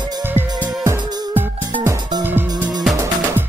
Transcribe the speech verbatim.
(no speech)